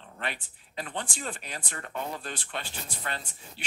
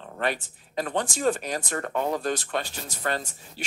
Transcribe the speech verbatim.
All right, and once you have answered all of those questions, friends, you